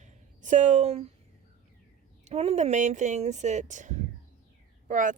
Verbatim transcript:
So, one of the main things that brought